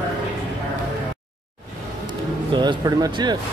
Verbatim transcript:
So that's pretty much it.